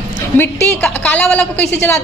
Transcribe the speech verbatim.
मिट्टी का, काला वाला को कैसे जलाते